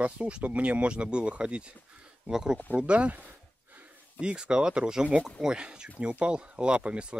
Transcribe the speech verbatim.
косу, чтобы мне можно было ходить вокруг пруда. И экскаватор уже мог, ой, чуть не упал, лапами своими